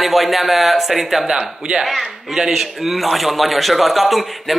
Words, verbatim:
vagy nem, szerintem nem, ugye? Nem, nem. Ugyanis nagyon-nagyon sokat kaptunk, de